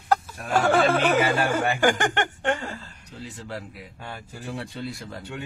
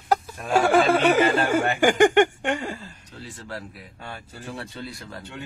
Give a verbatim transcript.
चोली से बांध के, हाँ चोली से बांध के, चोली से बांध के।